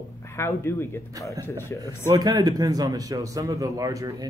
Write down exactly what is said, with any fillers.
How do we get the product to the shows? Well, it kind of depends on the show. Some of the larger